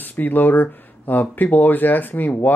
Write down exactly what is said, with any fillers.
speed loader. Uh, people always ask me why